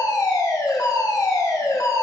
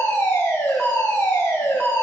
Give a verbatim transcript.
(no speech)